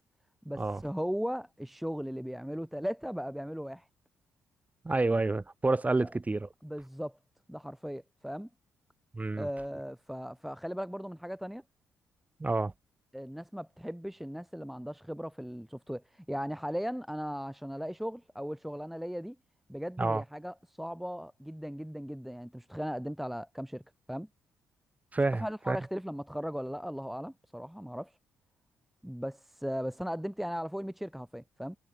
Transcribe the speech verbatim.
بس اه. هو الشغل اللي بيعمله ثلاثة بقى بيعمله واحد. ايوه ايوه، فرص ف... قلت كتير. بالظبط، ده حرفيا فاهم. امم. آه ف... فخلي بالك برضو من حاجة تانية. اه. الناس ما بتحبش الناس اللي ما عندهاش خبرة في السوفت وير. يعني حاليا انا عشان الاقي شغل، اول شغل انا ليا دي بجد هي اه. حاجة صعبة جدا جدا جدا. يعني انت مش متخيل انا قدمت على كام شركة، فاهم. مش عارف فاهم هل الحوار فاهم. يختلف لما اتخرج ولا لا، الله اعلم بصراحة، ما اعرفش. بس بس انا قدمت يعني على فوق ال مية شركة حرفيا، فاهم.